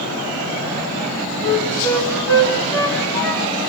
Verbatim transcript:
(no speech)